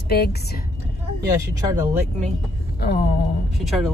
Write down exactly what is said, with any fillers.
Biggs? Yeah, she tried to lick me. Oh. She tried to